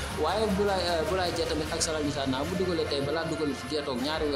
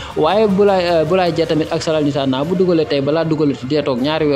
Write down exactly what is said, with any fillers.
waaye Boulaye Boulaye Dia tamit ak Salernitana bu dugalee tey balaa dugalati dee toog ñaari